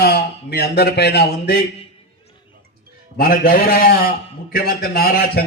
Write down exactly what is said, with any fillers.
మీ అందరిపైన ఉంది. మన గౌరవ ముఖ్యమంత్రి నారా